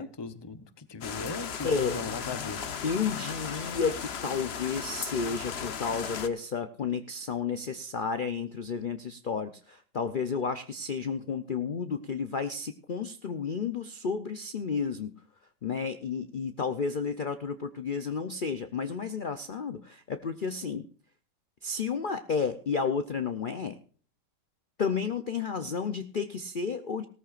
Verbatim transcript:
do, do que, que vem antes? É, eu diria que talvez seja por causa dessa conexão necessária entre os eventos históricos. Talvez eu acho que seja um conteúdo que ele vai se construindo sobre si mesmo, né? E, e talvez a literatura portuguesa não seja. Mas o mais engraçado é porque, assim, se uma é e a outra não é, também não tem razão de ter que ser ou